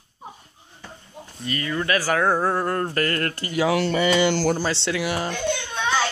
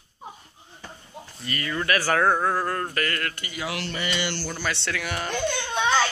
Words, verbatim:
You deserved it, young man. What am I sitting on?